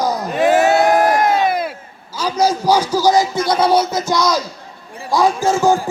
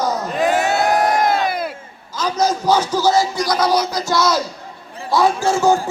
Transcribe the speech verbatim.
আমরা স্পষ্ট করে একটি কথা বলতে চাই, অন্তর্বর্তী